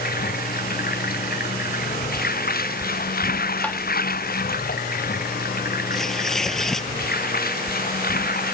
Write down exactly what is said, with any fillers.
(no speech)